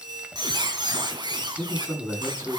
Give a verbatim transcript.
This is some of the history